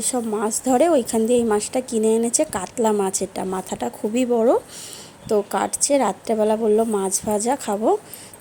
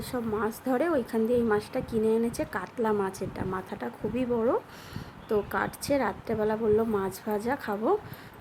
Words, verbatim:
সব মাছ ধরে ওইখান দিয়ে এই মাছটা কিনে এনেছে, কাতলা মাছ। এটা মাথাটা খুবই বড়, তো কাটছে। রাত্রেবেলা বললো মাছ ভাজা খাবো,